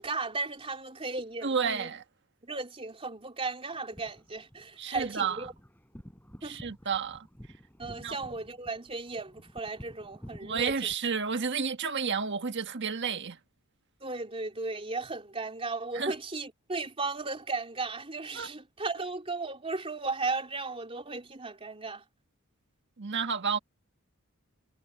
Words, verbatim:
尬，但是他们可以演对热情，很不尴尬的感觉，还是的，挺热。是的，嗯，像我就完全演不出来这种很我热情。也是，我觉得也这么演，我会觉得特别累。对对对，也很尴尬，我会替对方的尴尬，就是他都跟我不熟，我还要这样，我都会替他尴尬。那好吧，